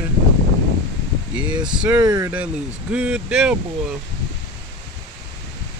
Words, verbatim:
Yes, sir. That looks good there, boy.